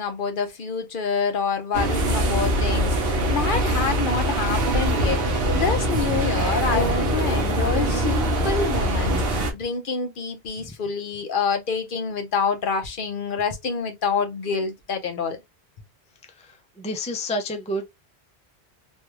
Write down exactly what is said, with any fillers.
about the future or worrying about things that had not happened yet. This new year, I want to enjoy simple moments, drinking tea peacefully, uh, taking without rushing, resting without guilt, that and all. This is such a good